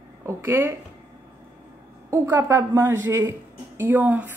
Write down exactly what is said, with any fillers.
Ok? Ou capable manger yon